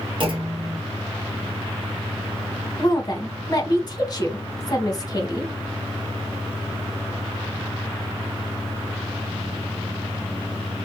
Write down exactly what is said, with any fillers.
Well then, let me teach you, said Miss Katy.